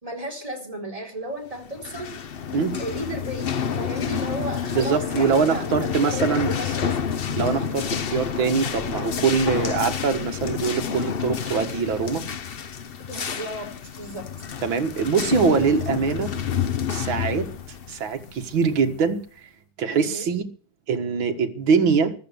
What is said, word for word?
ما لهاش لازمة من الآخر، لو أنت هتوصل إمم. either way فاهمني؟ اللي هو بالضبط، خلاص ولو أنا اخترت خلاص مثلًا لو أنا اخترت اختيار تاني، طب ما هو كل عارفة المثل اللي بيقول لك كل الطرق تؤدي إلى روما؟ بالضبط، بالضبط. تمام، بُصّي هو للأمانة ساعات، ساعات كتير جدًا تحسّي إن الدنيا